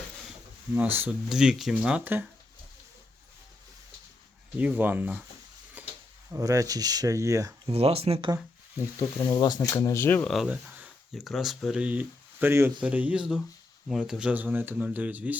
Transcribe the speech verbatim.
У нас тут дві кімнати і ванна. Речі ще є власника. Ніхто крім власника не жив, але якраз період переїзду можете вже дзвонити нуль дев'ять вісім